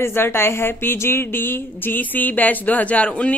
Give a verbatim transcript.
result आया है पीजीडीजीसी batch दो हज़ार उन्नीस